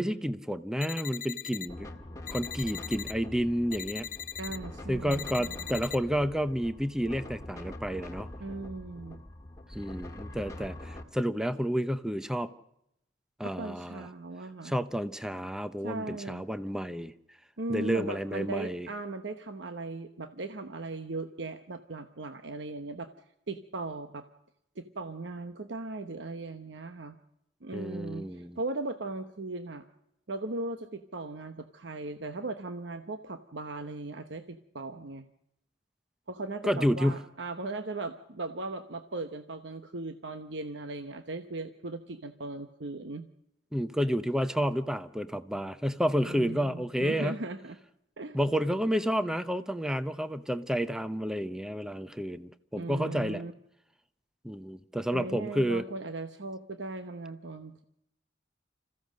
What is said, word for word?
ไม่ใช่กลิ่นฝนนะมันเป็นกลิ่นคอนกรีตกลิ่นไอดินอย่างเงี้ยซึ่งก็ก็แต่ละคนก็ก็มีพิธีเรียกแตกต่างกันไปนะเนาะอืมแต่แต่สรุปแล้วคุณอุ้ยก็คือชอบเอ่อชอบตอนเช้าเพราะว่ามันเป็นเช้าวันใหม่ได้เริ่มอะไรใหม่ๆอ่ามันได้ทำอะไรแบบได้ทำอะไรเยอะแยะแบบหลากหลายอะไรอย่างเงี้ยแบบติดต่อแบบติดต่องานก็ได้หรืออะไรอย่างเงี้ยค่ะอืมเพราะว่าถ้าเกิดตอนกลางคืนอ่ะเราก็ไม่รู้เราจะติดต่องานกับใครแต่ถ้าเกิดทำงานพวกผับบาร์อะไรอย่างเงี้ยอาจจะได้ติดต่อไงเพราะเขาน่าจะแบบว่าอ่าเพราะน่าจะแบบแบบว่าแบบมาเปิดกันตอนกลางคืนตอนเย็นอะไรอย่างเงี้ยอาจจะได้คุยธุรกิจกันตอนกลางคืนอืมก็อยู่ที่ว่าชอบหรือเปล่าเปิดผับบาร์ถ้าชอบกลางคืนก็โอเคครับบางคนเขาก็ไม่ชอบนะเขาทำงานเพราะเขาแบบจำใจทำอะไรอย่างเงี้ยเวลากลางคืนผมก็เข้าใจแหละอืมแต่สำหรับผมคือบางคนอาจจะชอบก็ได้ทำงานตอน